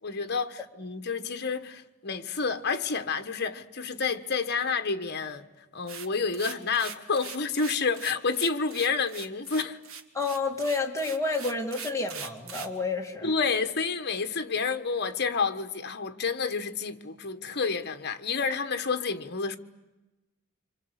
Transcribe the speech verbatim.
我觉得，嗯，就是其实每次，而且吧，就是就是在在加拿大这边，嗯，我有一个很大的困惑，就是我记不住别人的名字。哦，对呀，对于外国人都是脸盲的，我也是。对，所以每一次别人跟我介绍自己啊，我真的就是记不住，特别尴尬。一个是他们说自己名字，